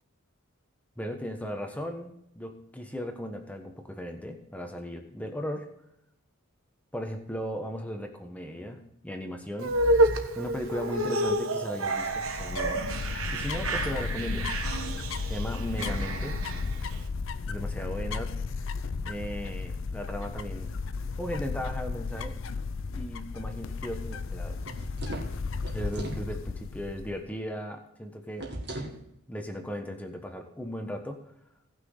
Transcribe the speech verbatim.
Bueno, tienes toda la razón. Yo quisiera recomendarte algo un poco diferente para salir del horror. Por ejemplo, vamos a hablar de comedia y animación. Una película muy interesante, quizá la hayan visto, quizá no. Y si no, pues te la recomiendo. Se llama Megamente. Es demasiado buena. Eh, la trama también como que intenta dejar un mensaje y toma giros inesperados. Desde, desde el principio es divertida. Siento que la hicieron con la intención de pasar un buen rato.